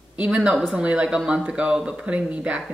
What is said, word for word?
even though it was only like a month ago, but putting me back in